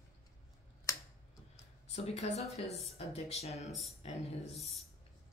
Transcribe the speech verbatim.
So because of his addictions and his